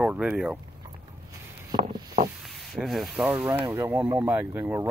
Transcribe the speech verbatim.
Short video. It has started raining. We got one more magazine. We're